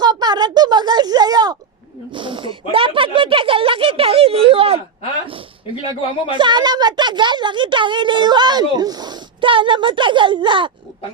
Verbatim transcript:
ako para tumagal sa'yo. Dapat matagal na kitang iniwan. Ha? Yung ginagawa mo, sana matagal na kitang iniwan. Sana matagal na.